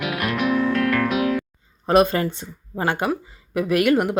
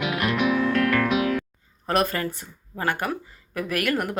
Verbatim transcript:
Hello friends, வணக்கம். இப்போ வெயில் வந்து